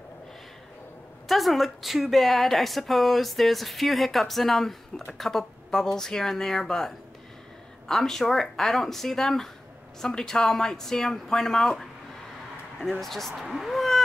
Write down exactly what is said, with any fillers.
Doesn't look too bad, I suppose. There's a few hiccups in them, a couple bubbles here and there, but I'm short. I don't see them. Somebody tall might see them, point them out. And it was just